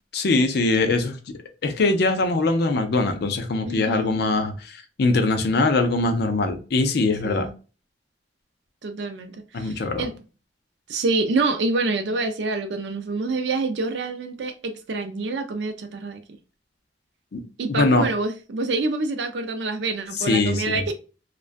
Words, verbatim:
Sí, sí, eso es que ya estamos hablando de McDonald's, entonces como que ya es algo más internacional, algo más normal. Y sí, es verdad, Totalmente. es mucha verdad. En- sí, no, y bueno, yo te voy a decir algo, cuando nos fuimos de viaje yo realmente extrañé la comida chatarra de aquí. Y papi, bueno, Bueno, vos, vos sabés que papi se estaba cortando las venas por la sí, comida de sí. aquí.